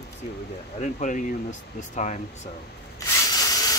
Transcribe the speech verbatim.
Let's see what we get. I didn't put any in this this time, so